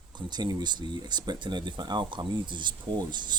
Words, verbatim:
continuously expecting a different outcome. You need to just pause,